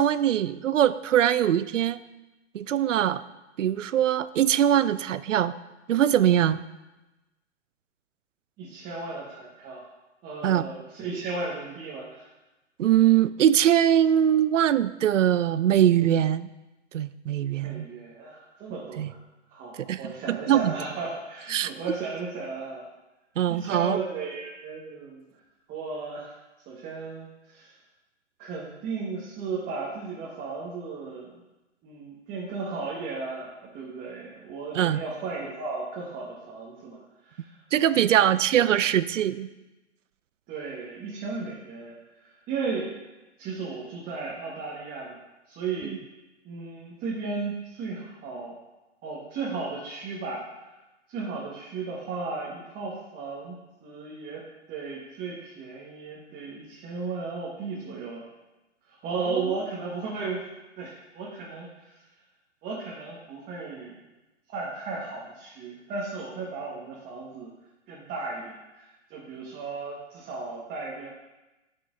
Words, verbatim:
问你，如果突然有一天你中了，比如说一千万的彩票，你会怎么样？一千万的彩票，呃，呃，是一千万人民币吗？嗯，一千万的美元，对，美元，美元啊，这么多。对对，好，我想一想那么多，啊，我想一想啊，一嗯，千万的美好，元，我首先肯定是把自己的房子，嗯，变更好一点啊，对不对？我肯定要嗯，换一套更好的房子嘛。这个比较切合实际，对，一千万美元，因为其实我住在澳大利亚嘛，所以嗯，这边最好哦，最好的区吧，最好的区的话，一套房子也得最便宜也得一千万澳币左右了。哦，我可能不会，对，我可能我可能不会换太好的区，但是我会把我们的房子变大一点。就比如说至少带一个